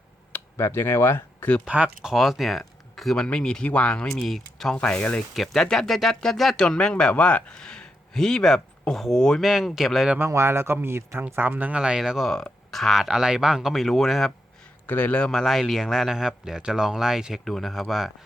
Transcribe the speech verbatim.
แบบยังไงวะคือภาคคอสเนี่ยคือมันไม่มีที่วางไม่มีช่องใส่ก็เลยเก็บยัดยัดยัดยัดยัดยัดจนแม่งแบบว่าเฮ้ยแบบโอ้โหแม่งเก็บอะไรแล้วบ้างวะแล้วก็มีทั้งซ้ำทั้งอะไรแล้วก็ขาดอะไรบ้างก็ไม่รู้นะครับก็เลยเริ่มมาไล่เรียงแล้วนะครับเดี๋ยวจะลองไล่เช็คดูนะครับว่า